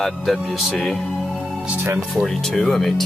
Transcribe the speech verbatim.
W C. It's ten forty-two. I'm eighteen.